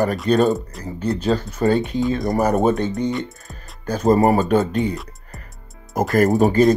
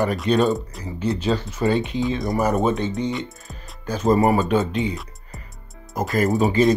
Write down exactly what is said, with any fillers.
Gotta get up and get justice for their kids, no matter what they did. That's what Mama Duck did. Okay, we're gonna get it.